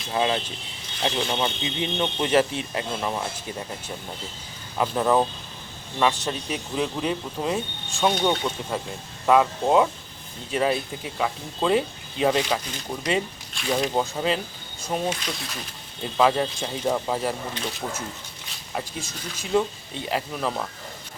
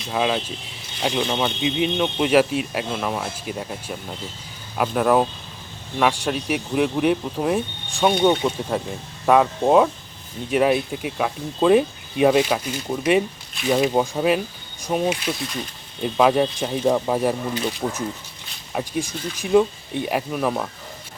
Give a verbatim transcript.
ঝাড় আছে, অ্যাগ্লোনামার বিভিন্ন প্রজাতির অ্যাগ্লোনামা আজকে দেখাচ্ছি আপনাদের। আপনারাও নার্সারিতে ঘুরে ঘুরে প্রথমে সংগ্রহ করতে থাকবেন, তারপর নিজেরা এই থেকে কাটিং করে কীভাবে কাটিং করবেন, কীভাবে বসাবেন, সমস্ত কিছু। এর বাজার চাহিদা, বাজার মূল্য প্রচুর। আজকে শুধু ছিল এই অ্যাগ্লোনামা।